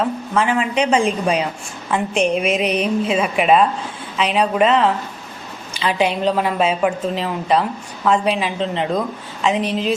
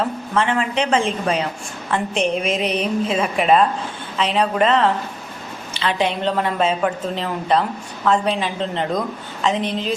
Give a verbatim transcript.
మనం అంటే బల్లికి భయం అంతే, వేరే ఏం లేదు అక్కడ. అయినా కూడా ఆ టైంలో మనం భయపడుతూనే ఉంటాం. మా హస్బెండ్ అంటున్నాడు, అది నిన్ను చూసి